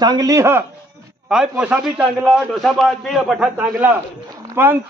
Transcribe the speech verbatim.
चांगली ह काय पोसा बी चांगला डोसा भात बी बठा चांगला पण